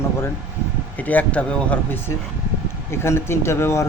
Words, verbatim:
করেন এটা একটা ব্যবহার হয়েছে, এখানে তিনটা ব্যবহার